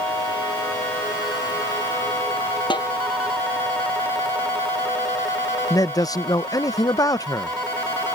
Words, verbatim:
Ned doesn't know anything about her.